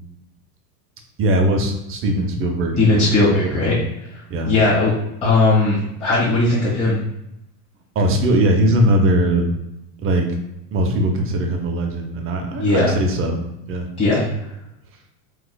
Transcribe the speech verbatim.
Yeah, it was Steven Spielberg. Steven Spielberg, right? Yeah. Yeah. Um, how do you, what do you think of him? Oh, Spiel, yeah, he's another, like, most people consider him a legend, and I, I'd Yeah. say so. Yeah. Yeah.